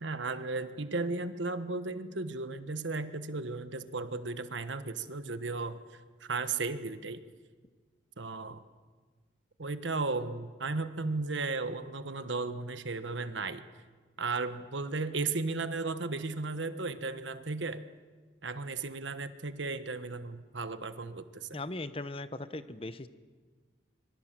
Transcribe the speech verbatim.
হ্যাঁ, আর Italian club বলতে কিন্তু জুভেন্টাসের একটা ছিল, জুভেন্টাস পরপর দুইটা ফাইনাল খেলছিল, যদিও হারছে দুইটাই। তো ওইটাও আমি ভাবতাম যে অন্য কোনো দল মনে হয় সেভাবে নাই। আর বলতে এসি মিলানের কথা বেশি শোনা যায় তো ইন্টার মিলান থেকে, এখন এসি মিলানের থেকে ইন্টার মিলান ভালো পারফর্ম করতেছে। আমি ইন্টার মিলানের কথাটা একটু বেশি